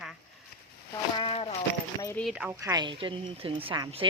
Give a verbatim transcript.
ค่ะเพราะว่าเราไม่รีดเอาไข่จนถึงสามเซต